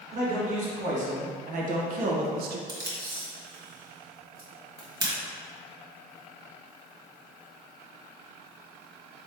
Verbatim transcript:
And I don't use poison, and I don't kill Mister